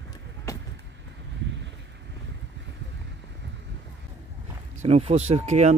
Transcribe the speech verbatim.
Se non fosse che